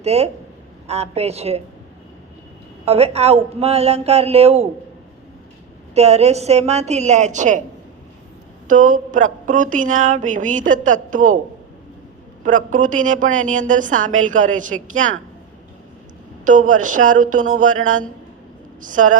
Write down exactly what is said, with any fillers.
તે આપે છે. હવે આ ઉપમા અલંકાર લેવું ત્યારે શેમાંથી લે છે? તો પ્રકૃતિના વિવિધ તત્વો, પ્રકૃતિને પણ એની અંદર સામેલ કરે છે. ક્યાં? તો વર્ષા ઋતુનું વર્ણન, શરદ